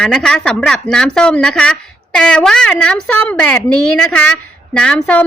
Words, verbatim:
นะคะสำหรับน้ำส้มนะคะแต่ว่าน้ำส้มแบบนี้นะคะน้ำส้ม